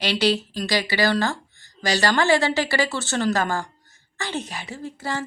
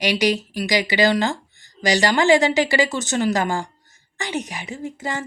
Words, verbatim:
ఏంటి ఇంకా ఇక్కడే ఉన్నావు? వెళ్దామా లేదంటే ఇక్కడే కూర్చొని ఉందామా అడిగాడు విక్రాంత్.